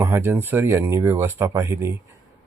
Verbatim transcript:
Mahajan sir यांनी व्यवस्था पाहिली.